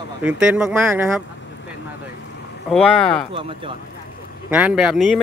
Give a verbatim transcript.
ตื่นเต้นมากๆนะครับตื่นเต้นมากเลยเพราะว่างานแบบนี้